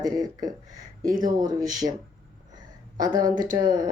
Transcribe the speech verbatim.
மாதிரி இருக்குது. இது ஒரு விஷயம். அதை வந்துட்டு